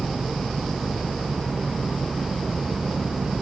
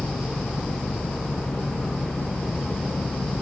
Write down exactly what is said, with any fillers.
(no speech)